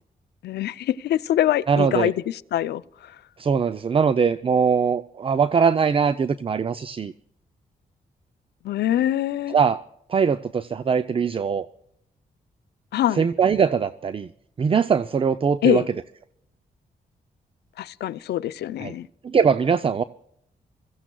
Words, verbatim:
ええ、それは意外なのででしたよ。そうなんですよ。なので、もう、あ、分からないなっていう時もありますし。ええ。ただ、パイロットとして働いてる以上はい。先輩方だったり、皆さんそれを通ってるわけええ。ですよ。確かにそうですよはい。ね。行けば皆さんは